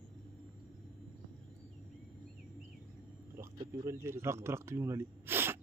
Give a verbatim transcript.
रक्त पिऊन आली रक्त रक्त पिऊन आली